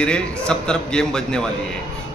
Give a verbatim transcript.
सब तरफ गेम बजने वाली है।